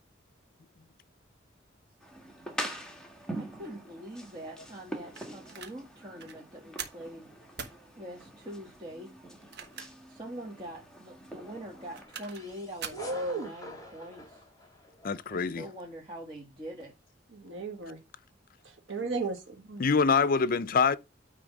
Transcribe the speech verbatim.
I couldn't believe that on that Balut tournament that we played this Tuesday. Someone got, the winner got twenty-eight out of twenty-nine points. That's crazy. I wonder how they did it. They were, everything was... You and I would have been tied.